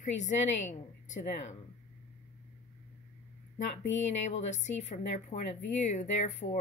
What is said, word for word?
presenting to them, not being able to see from their point of view, therefore